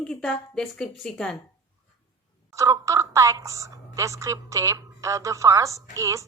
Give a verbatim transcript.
kita deskripsikan. Struktur teks deskriptif, uh, the first is